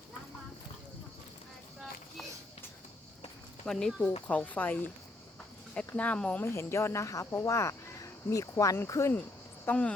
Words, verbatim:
วันนี้ภูเขาไฟแอคหน้ามองไม่เห็นยอดนะคะเพราะว่ามีควันขึ้นต้อง